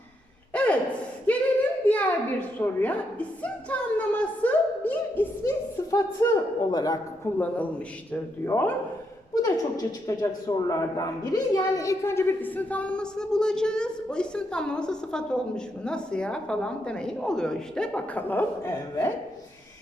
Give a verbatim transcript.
Evet, gelelim diğer bir soruya. İsim tamlaması bir ismin sıfatı olarak kullanılmıştır diyor. Bu da çokça çıkacak sorulardan biri. Yani ilk önce bir isim tamlamasını bulacağız. O isim tamlaması sıfat olmuş mu? Nasıl ya falan demeyin. Oluyor işte. Bakalım. Evet.